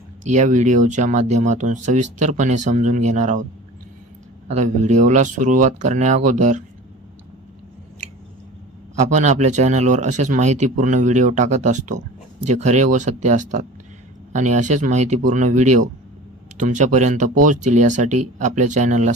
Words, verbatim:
या व्हिडिओच्या माध्यमातून सविस्तरपणे समजून घेणार आहोत। आता व्हिडिओला सुरुवात करण्या अगोदर आपण आपल्या चॅनलवर असेच माहितीपूर्ण व्हिडिओ टाकत असतो जे खरे व सत्य असतात आणि असेच माहितीपूर्ण व्हिडिओ तुमच्यापर्यंत पोहोचतील यासाठी आपल्या चॅनलला